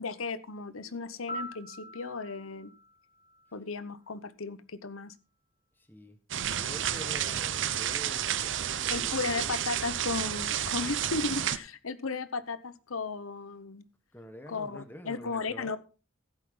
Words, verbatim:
ya que como es una cena en principio, eh, podríamos compartir un poquito más. Sí. El puré de patatas con, con el puré de patatas con, con orégano, con, el, con orégano.